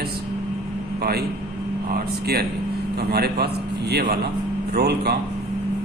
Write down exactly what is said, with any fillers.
S pi are square है। तो हमारे पास ये वाला रोल का